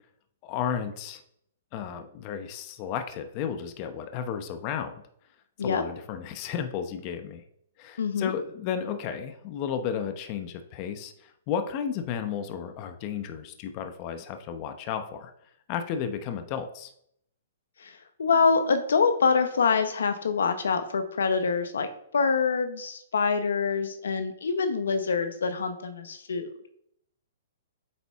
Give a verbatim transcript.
aren't, uh, very selective. They will just get whatever's around. It's a lot of Yep. different examples you gave me. Mhm. So then, okay, a little bit of a change of pace. What kinds of animals or, or dangers do butterflies have to watch out for after they become adults? Well, adult butterflies have to watch out for predators like birds, spiders, and even lizards that hunt them as food.